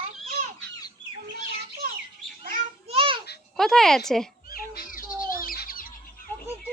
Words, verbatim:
কোথায় আছে?